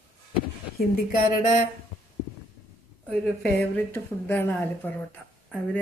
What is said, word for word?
ഹിന്ദിക്കാരുടെ ഒരു ഫേവറേറ്റ് ഫുഡാണ് ആലു പൊറോട്ട. അവർ